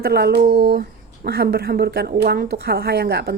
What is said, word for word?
terlalu menghambur-hamburkan uang untuk hal-hal yang nggak penting.